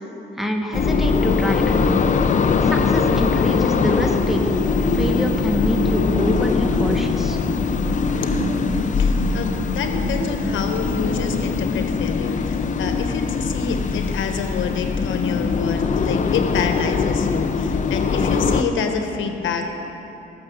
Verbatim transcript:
and hesitate to try again. Success encourages the risk taking, failure can make you overly cautious. Uh, that depends on how you just interpret failure. Uh, if you see it as a verdict on your worth, like it paralyzes you, and if you see it as a feedback,